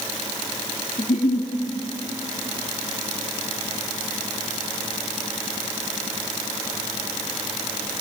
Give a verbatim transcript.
(no speech)